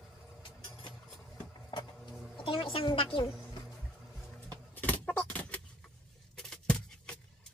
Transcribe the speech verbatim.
Ito naman isang vacuum.